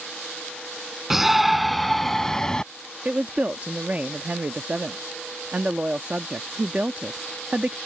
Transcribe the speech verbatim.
It was built in the reign of Henry the Seventh, and the loyal subjects who built it had become